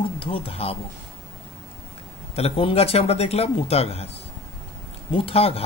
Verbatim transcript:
ঊর্ধ্বধাবক। তাহলে কোন গাছে আমরা দেখলাম? মুথা ঘাস। মুথা ঘাস